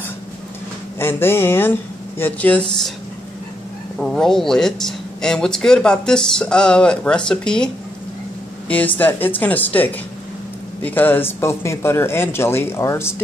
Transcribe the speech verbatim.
and then you just roll it. And what's good about this uh, recipe is that it's going to stick, because both peanut butter and jelly are sticky.